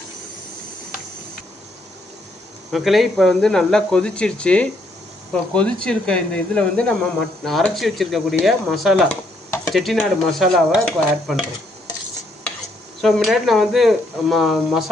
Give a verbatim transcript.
மக்களே இப்போ வந்து நல்லா கொதிச்சிருச்சு. இப்போ கொதிச்சிருக்க இந்த இதில் வந்து நம்ம மட் அரைச்சி வச்சுருக்கக்கூடிய மசாலா செட்டிநாடு மசாலாவை இப்போ ஆட் பண்ணுறேன். ஸோ முன்னாடி நான் வந்து ம மசாலா